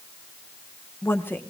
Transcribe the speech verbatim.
one thing.